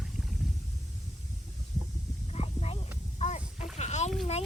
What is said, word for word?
Mình, mình